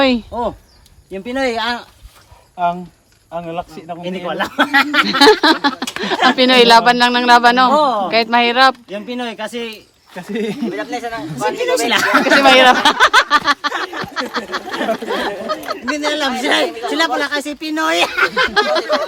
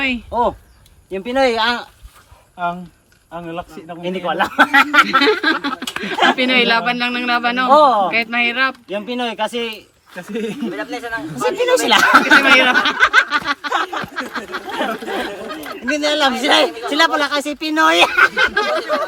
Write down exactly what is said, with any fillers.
Oh, yung Pinoy, ang... Ang... Ang laksi na kung hindi ko alam. Ang Pinoy, laban lang ng laban, no? Oh. Kahit mahirap. Yung Pinoy, kasi... Kasi... Kasi Pinoy sila. Kasi mahirap. Hindi na alam. Sila, sila pala kasi Pinoy.